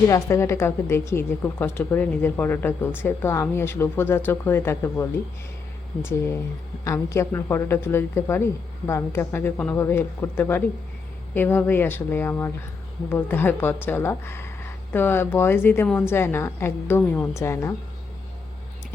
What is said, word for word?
রাস্তাঘাটে কাউকে দেখি যে খুব কষ্ট করে নিজের ফটোটা তুলছে, তো আমি আসলে উপযাচক হয়ে তাকে বলি যে আমি কি আপনার ফটোটা তুলে দিতে পারি, বা আমি কি আপনাকে কোনোভাবে হেল্প করতে পারি। এভাবেই আসলে আমার বলতে হয় পথ চলা। তো ভয়েস দিতে মন চায় না, একদমই মন চায় না।